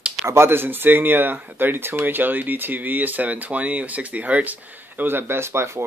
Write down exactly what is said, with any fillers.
I bought this Insignia thirty-two inch L E D T V, it's seven twenty with sixty hertz. It was at Best Buy for